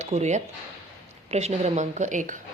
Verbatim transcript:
करूयात. प्रश्न क्रमांक एक.